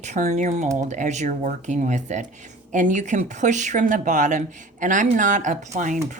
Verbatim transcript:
turn your mold as you're working with it. And you can push from the bottom, and I'm not applying